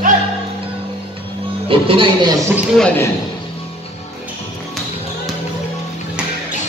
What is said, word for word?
fifty-nine sixty-one.